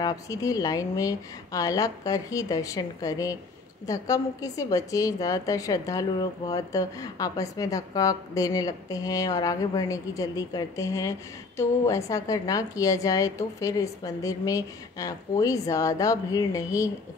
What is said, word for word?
आप सीधी लाइन में लग कर ही दर्शन करें। धक्का मुक्की से बचें। ज़्यादातर श्रद्धालु लोग बहुत आपस में धक्का देने लगते हैं और आगे बढ़ने की जल्दी करते हैं, तो ऐसा अगर ना किया जाए तो फिर इस मंदिर में कोई ज़्यादा भीड़ नहीं